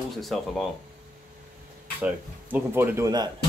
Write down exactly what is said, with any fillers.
pulls itself along. So looking forward to doing that.